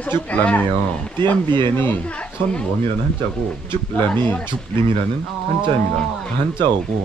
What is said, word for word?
죽람이에요. 띠엠비엔이 선원이라는 한자고, 죽람이 죽림이라는 한자입니다. 다 한자어고